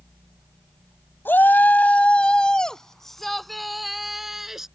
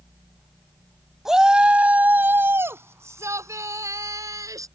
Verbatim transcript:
Woo! Selfish!